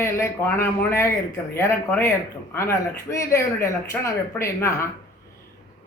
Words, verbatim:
இல்லை கோணாமோனையாக இருக்கிறது, ஏறக்குறைய இருக்கும். ஆனால் லக்ஷ்மி தேவனுடைய லட்சணம் எப்படின்னா,